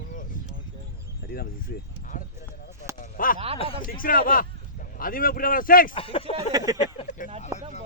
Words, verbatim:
சரிதான் சிக்ஸ் பா சிக்ஸ்ரா பா அதுவே புரியல சிக்ஸ்